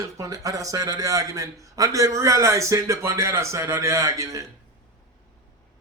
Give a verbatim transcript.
on the other side of the argument and don't even realize saying they're on the other side of the argument.